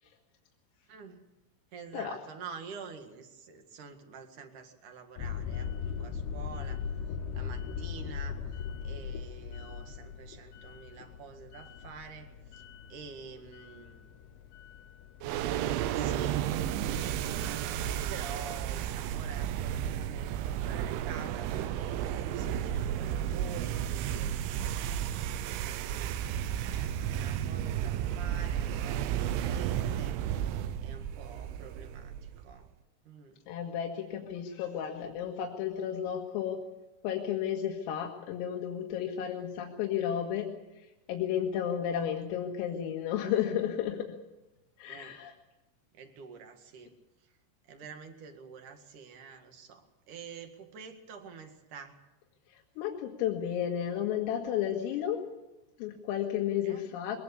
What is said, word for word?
Mm. Però Esatto, no, io sono, vado sempre a, s- a lavorare, eh, comunque a scuola, la mattina e ho sempre centomila cose da fare e, mm, e sì, però diciamo ora è un po' il momento di tornare a casa perché devo seguire un po' i lavori, quindi c'è un po' da fare, magari il weekend è un po' problematico. Mm. Eh beh, ti capisco, guarda, abbiamo fatto il trasloco qualche mese fa, abbiamo dovuto rifare un sacco di robe e diventa veramente un casino. Eh, è dura, sì, è veramente dura, sì, eh, lo so. E Pupetto come sta? Ma tutto bene, l'ho mandato all'asilo qualche mese Eh? fa,